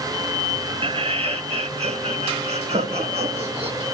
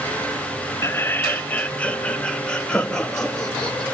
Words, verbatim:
(no speech)